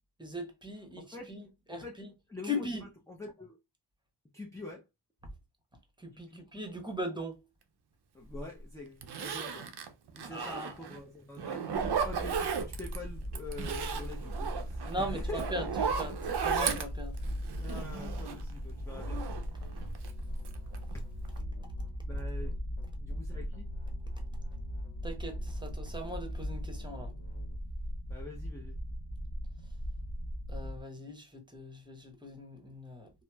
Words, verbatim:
Z P, En fait, X P, en F fait, P, les moments où tu vas, Q P. t- en fait, euh, Q P, ouais. Q P, Q P, et du coup, bah, don. Ouais, c'est exactement. C'est ça, un pauvre. c'est pas vrai. Tu payes pas le euh, le tournée, du coup. Non, mais tu vas perdre, tu vas perdre. Comment tu vas perdre? Ah, toi aussi, toi, tu verras bien. Bah, du coup, c'est avec qui? T'inquiète, c'est à toi- c'est à moi de te poser une question là. Bah, vas-y, vas-y. Euh, vas-y, je vais te, je vais, je vais te poser une, une, euh,